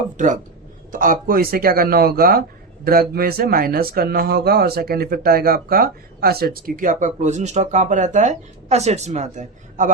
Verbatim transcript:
Drug. तो आपको इसे क्या करना होगा, ड्रग में से माइनस करना होगा और सेकेंड इफेक्ट आएगा आपका एसेट्स, क्योंकि आपका क्लोजिंग स्टॉक कहाँ पर रहता है, एसेट्स में आता है। अब